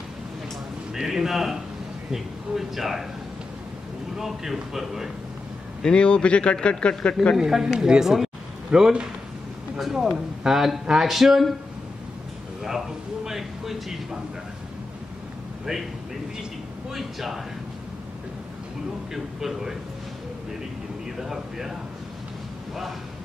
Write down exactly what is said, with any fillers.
मेरी ना कोई चाय फूलों के ऊपर हुए नहीं नहीं वो पीछे cut cut cut cut cut role and action. रब को मैं कोई चीज मांगता है भाई, मेरी कोई चाय फूलों के ऊपर होए, मेरी गिन्नी रहा प्यार। वाह।